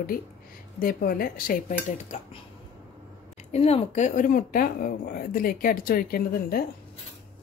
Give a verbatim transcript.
കൂടി ഇതേപോലെ ഷേപ്പായിട്ട് എടുക്കാം. ഇനി നമുക്ക് ഒരു മുട്ട ഇതിലേക്ക് അടിച്ചൊഴിക്കേണ്ടതുണ്ട്.